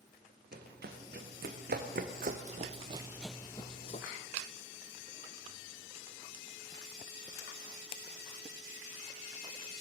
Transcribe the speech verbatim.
(no speech)